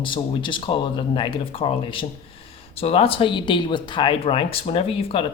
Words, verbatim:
So we just call it a negative correlation. So that's how you deal with tied ranks. Whenever you've got a